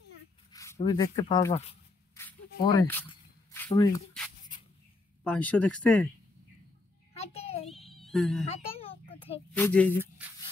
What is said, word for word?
তুমি দেখতে পারবা পরে। তুমি পাঁচশো দেখতে এই যে এই যে